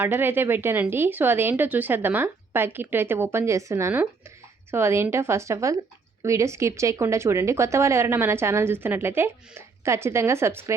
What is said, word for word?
Order అయితే పెట్టానండి. So అదేంటో చూసేద్దామా. ప్యాకెట్ అయితే ఓపెన్ చేస్తున్నాను. సో అదేంటో first of all video skip చేయకుండా చూడండి. కొత్త వాళ్ళు ఎవరైనా మన ఛానల్ చూస్తున్నట్లయితే ఖచ్చితంగా సబ్స్క్రైబ్